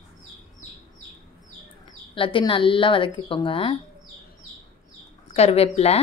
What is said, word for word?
எல்லாத்தையும் நல்லா வதக்கிக்கோங்க. கருவேப்பிலை,